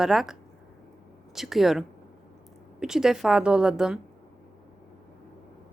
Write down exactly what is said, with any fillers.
olarak çıkıyorum. üç defa doladım.